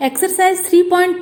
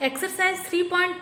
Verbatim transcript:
Exercise three point